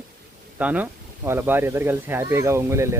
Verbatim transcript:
తను వాళ్ళ భార్య ఇద్దరు కలిసి హ్యాపీగా ఒంగోలు వెళ్ళారు.